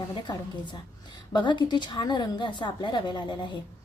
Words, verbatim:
मध्ये काढून घ्यायचा। बघा किती छान रंग असा आपल्या रव्याला आलेला आहे।